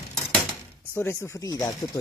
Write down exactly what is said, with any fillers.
ストレスフリーだ、ちょっと